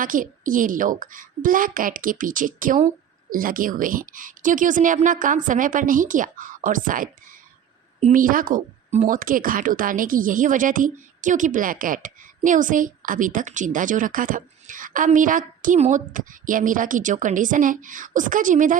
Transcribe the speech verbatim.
आखिर ये लोग ब्लैक कैट के पीछे क्यों लगे हुए हैं, क्योंकि उसने अपना काम समय पर नहीं किया और शायद मीरा को मौत के घाट उतारने की यही वजह थी, क्योंकि ब्लैक कैट ने उसे अभी तक जिंदा जो रखा था। अब मीरा की मौत या मीरा की जो कंडीशन है उसका जिम्मेदार